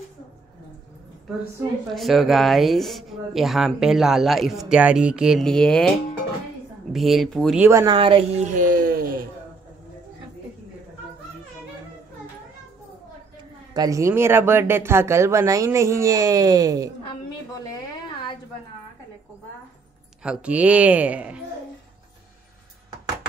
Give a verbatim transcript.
So guys, यहाँ पे लाला इफ्तारी के लिए भेलपूरी बना रही है। कल ही मेरा बर्थडे था, कल बनाई नहीं है। अम्मी बोले आज बना कल को बा। ओके।